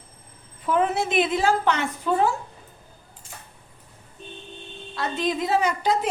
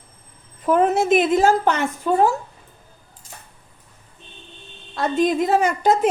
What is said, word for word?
ফোড়নে দিয়ে দিলাম পাঁচ ফোড়ন আর দিয়ে দিলাম একটা